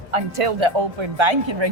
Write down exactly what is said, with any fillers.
until the open banking